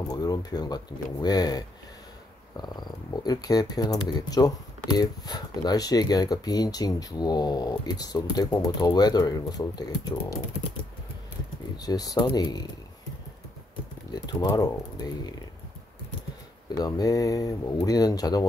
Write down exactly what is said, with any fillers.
뭐 이런 표현 같은 경우에 어, 뭐 이렇게 표현하면 되겠죠. if 날씨 얘기하니까 비인칭 주어 it 써도 되고 뭐 the weather 이런 거 써도 되겠죠. 이제 sunny 이제 tomorrow 내일 그 다음에 뭐 우리는 자전거